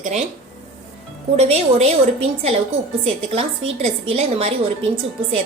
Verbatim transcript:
கூடவே ஒரே ஒரு பிஞ்ச் அளவுக்கு உப்பு சேர்த்துக்கலாம். ஸ்வீட் ரெசிபியில் இந்த மாதிரி ஒரு பிஞ்ச் உப்பு சேர்த்து